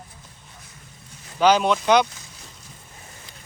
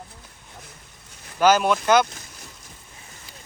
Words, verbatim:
ได้หมดครับ